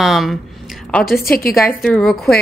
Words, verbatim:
Um, I'll just take you guys through real quick.